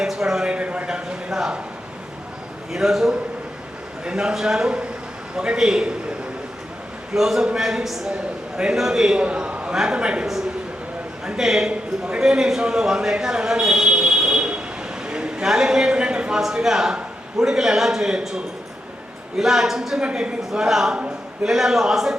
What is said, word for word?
నేర్చుకోవడం అనేటటువంటి అంశం మీద ఈరోజు రెండు అంశాలు, ఒకటి క్లోజప్ మ్యాజిక్స్, రెండోది మ్యాథమెటిక్స్. అంటే ఒకటే నిమిషంలో వంద ఎకరాలు ఎలా నేర్చుకోవచ్చు, క్యాలిక్యులేటర్ కంటే ఫాస్ట్గా కూడికలు ఎలా చేయొచ్చు, ఇలా చిన్న చిన్న టెక్నిక్స్ ద్వారా పిల్లలలో ఆసక్తి